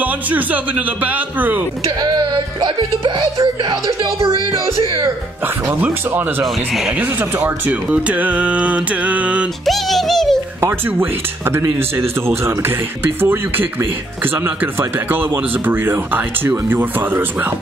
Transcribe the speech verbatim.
Launch yourself into the bathroom. Dad, I'm in the bathroom now. There's no burritos here. Well, Luke's on his own, isn't he? I guess it's up to R two. Dun, dun. R two, wait. I've been meaning to say this the whole time, okay? Before you kick me, because I'm not going to fight back. All I want is a burrito. I, too, am your father as well.